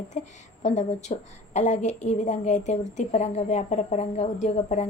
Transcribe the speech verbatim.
అయితే పొందవచ్చు. అలాగే ఈ విధంగా అయితే వృత్తిపరంగా, వ్యాపారపరంగా, ఉద్యోగపరంగా